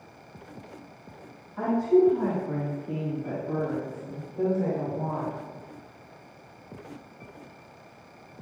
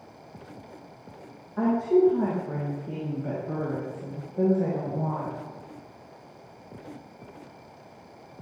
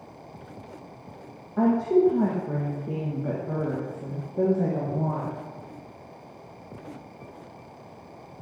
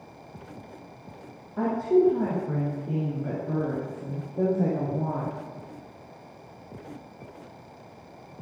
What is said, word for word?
I'm too high for anything but birds, and those I don't want.